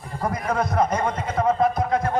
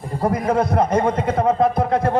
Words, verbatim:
গোবিন্দ বেসরা এই মুহূর্তে তোমার পাথর কাছে